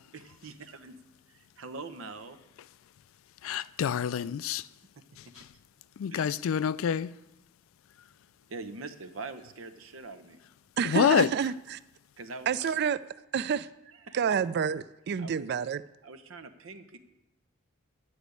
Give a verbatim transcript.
Yeah, hello, Mel. Darlings. You guys doing okay? Yeah, you missed it. Violet scared the shit out of me. What? Because I, was... I sort of... Go ahead, Bert. You I do was, better. I was trying to ping people.